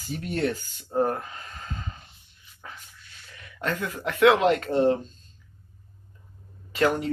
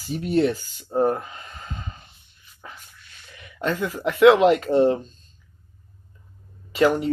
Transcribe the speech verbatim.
C B S. Uh, I I felt like um, telling you.